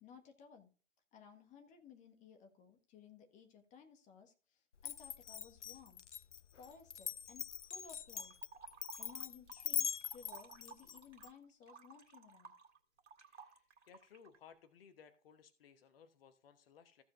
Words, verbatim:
Not at all. Around one hundred million years ago, during the age of dinosaurs, Antarctica was warm, forested, and full of life. Imagine trees, river, maybe even dinosaurs wandering around. Yeah, true. Hard to believe that coldest place on Earth was once a lush land.